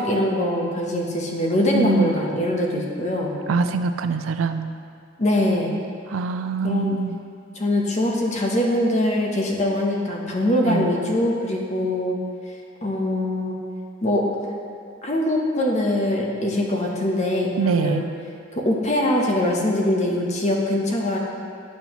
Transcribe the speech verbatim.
이런 거 관심 있으시면 로댕박물관 이런 데도 있고요. 아, 생각하는 사람? 네. 아. 음, 저는 중학생 자제분들 계시다고 하니까 박물관 네. 위주, 그리고 어, 뭐 한국 분들이실 것 같은데 네. 그 오페라 제가 말씀드린 데 이 지역 근처가